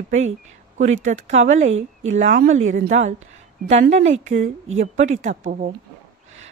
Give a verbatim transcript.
குறித்த கவலை இல்லாமல் இருந்தால் தண்டனைக்கு எப்படி தப்புவோம்?